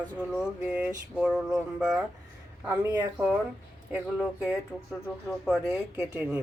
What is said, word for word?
মাছগুলো বেশ বড় লম্বা। আমি এখন এগুলোকে টুকরো টুকরো করে কেটে নিব।